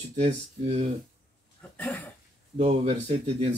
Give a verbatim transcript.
Citesc două versete din